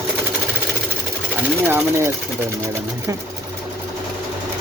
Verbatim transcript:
అన్నీ ఆమెనే వేసుకుంటుంది మేడం.